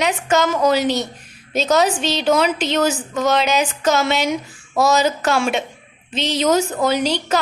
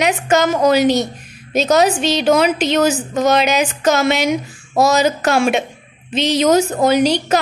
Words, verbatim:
as come only, because we don't use word as come and or comed. We use only come.